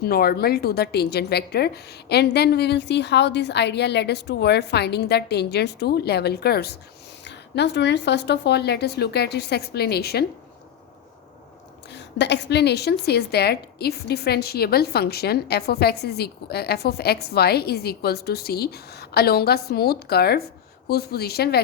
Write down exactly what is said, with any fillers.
normal to the tangent vector, and then we will see how this idea led us toward finding the tangents to level curves. Now students, first of all, let us look at its explanation. The explanation says that if differentiable function f of x is equal, uh, f of xy is equals to c along a smooth curve whose position vector